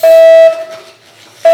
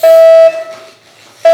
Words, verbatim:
(no speech)